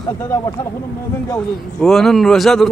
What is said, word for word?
خلت دا وټل خو نن بیا و نن روزه